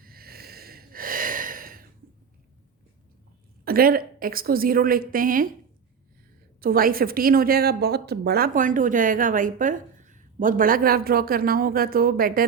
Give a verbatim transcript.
अगर x को zero लिखते हैं तो y फिफ्टीन हो जाएगा, बहुत बड़ा पॉइंट हो जाएगा y पर। बहुत बड़ा ग्राफ ड्रॉ करना होगा तो बेटर